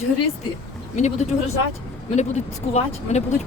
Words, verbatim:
Гристи, мені будуть угрожати, мене будуть цькувати, мене будуть